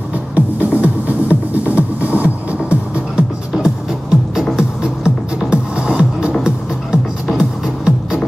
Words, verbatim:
(no speech)